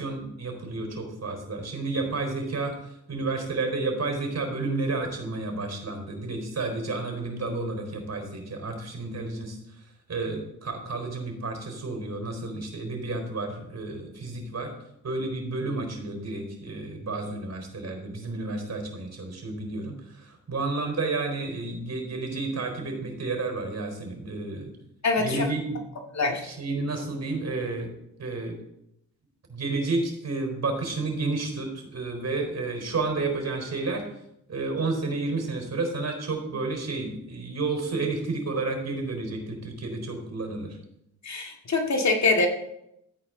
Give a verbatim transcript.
yapılıyor çok fazla. Şimdi yapay zeka, üniversitelerde yapay zeka bölümleri açılmaya başlandı. Direkt sadece ana bilim dalı olarak yapay zeka, artificial intelligence e, kalıcı bir parçası oluyor. Nasıl işte edebiyat var, e, fizik var. Böyle bir bölüm açılıyor direkt e, bazı üniversitelerde. Bizim üniversite açmaya çalışıyor biliyorum. Bu anlamda yani e, geleceği takip etmekte yarar var Yasemin. E, evet, çok popüler. Şeyini nasıl diyeyim? E, e, Gelecek e, bakışını geniş tut e, ve e, şu anda yapacağın şeyler e, on sene yirmi sene sonra sana çok böyle şey yol su elektrik olarak geri dönecektir. Türkiye'de çok kullanılır. Çok teşekkür ederim.